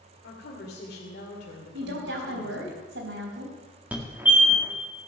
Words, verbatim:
Our conversation now turned You don't doubt my word? Said my uncle.